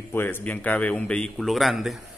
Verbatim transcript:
pues bien cabe un vehículo grande